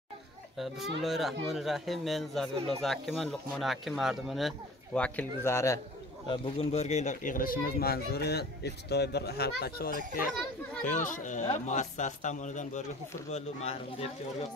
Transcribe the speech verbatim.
Bismillahirrahmanirrahim. Men Zabirullo Zakkiman, Luqmon Hakim mardumini vakil guzari. Bugun birga yig'ilishimiz manzuri iftitoy bir halqacha o'tdi. Quyosh muassasasi tomonidan birga hufur bo'ldi, mahrum deb